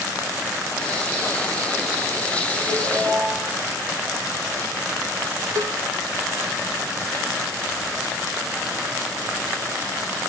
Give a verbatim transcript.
(no speech)